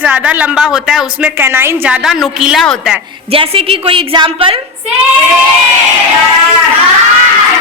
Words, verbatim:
ज्यादा लंबा होता है उसमें कैनाइन ज्यादा नुकीला होता है। जैसे कि कोई एग्जाम्पल,